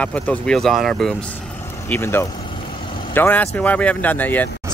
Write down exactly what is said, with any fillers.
I'll put those wheels on our booms, even though. Don't ask me why we haven't done that yet.